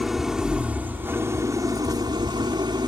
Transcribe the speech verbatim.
(no speech)